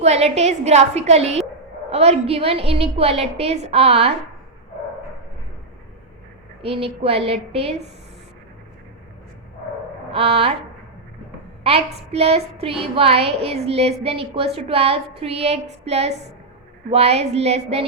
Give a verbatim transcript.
inequalities graphically. Our given inequalities are inequalities are x plus three y is less than equals to twelve, three x plus y is less than